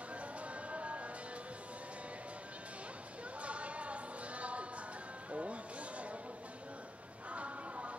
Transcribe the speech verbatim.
Ủa?